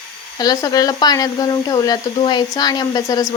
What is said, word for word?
ह्याला सगळ्याला पाण्यात घालून ठेवलं. आता धुवायचं आणि आंब्याचा रस